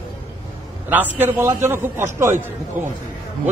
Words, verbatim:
রাজকের বলার জন্য খুব কষ্ট হয়েছে মুখ্যমন্ত্রী।